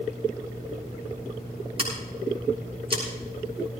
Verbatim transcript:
(no speech)